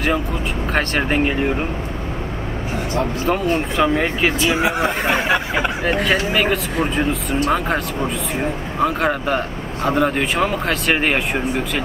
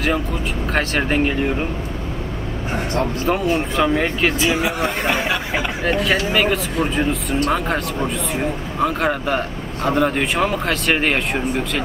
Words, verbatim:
Cankuç, Kayseri'den geliyorum. Abi buradan mı konuşsam ya? Herkes dinlemeye başladı. Evet, kendim Ege sporcusunum, Ankara sporcusuyum. Ankara'da Adana dövüşüm ama Kayseri'de yaşıyorum. Göksel